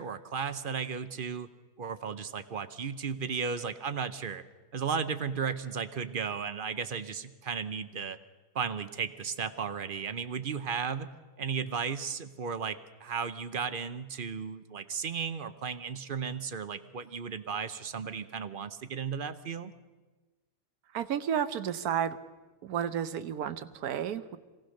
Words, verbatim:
or a class that I go to, or if I'll just like watch YouTube videos. Like, I'm not sure. There's a lot of different directions I could go, and I guess I just kind of need to finally take the step already. I mean, would you have any advice for like how you got into like singing or playing instruments, or like what you would advise for somebody who kind of wants to get into that field? I think you have to decide what it is that you want to play.